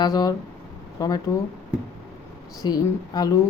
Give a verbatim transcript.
গাজর, টমেটো, সিম, আলু,